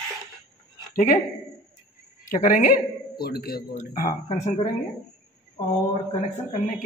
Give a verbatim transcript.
ठीक है, क्या करेंगे, कोड के अकॉर्डिंग हाँ कनेक्शन करेंगे। और कनेक्शन करने के